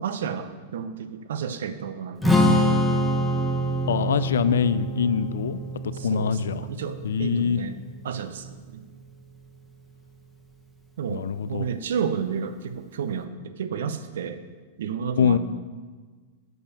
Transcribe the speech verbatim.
アジアが基本的にアジアしか行ったことない。あ、アジアメイン、インド、あと東南アジア。一応インドね、アジアです。でもなるほど。僕ね、中国の留学結構興味あって、結構安くていろんなところ